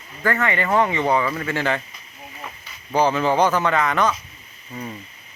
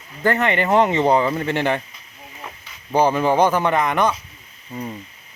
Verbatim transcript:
ได้ให้ได้ห้องอยู่บ่มันเป็นยังไงบ่มันบอกว่าธรรมดาเนาะอืม